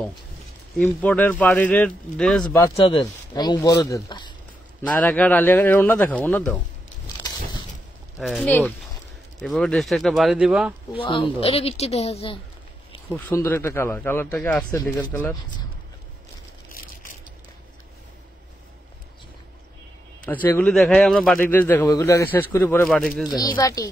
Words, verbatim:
ইম্পোর্টের পার্টির ড্রেস বাচ্চাদের এবং বড়দের। নায়রা কাট আলিয়া কাট এর ওনা দেখাও, ওনা দাও। গুড। এভাবে ড্রেসটা একটা বাড়ি দিবা, সুন্দর। এর ভিতরে দেখা যায় খুব সুন্দর একটা কালার। কালারটাকে আসছে লিগ্যাল কালার। আচ্ছা এগুলি দেখাই, আমরা বাটিক ড্রেস দেখাবো। এগুলি আগে শেষ করি, পরে বাটিক ড্রেস দেখাবো।